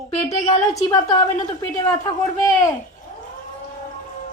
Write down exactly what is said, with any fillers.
পেটে গেলেও চিবাতে হবে না তো পেটে ব্যথা করবে।